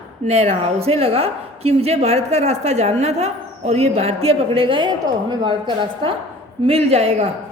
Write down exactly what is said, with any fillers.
न रहा। उसे लगा कि मुझे भारत का रास्ता जानना था और ये भारतीय पकड़े गए तो हमें भारत का रास्ता मिल जाएगा।